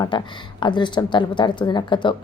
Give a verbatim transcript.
అదృష్టం తలుపు తడుతుంది నక్కతో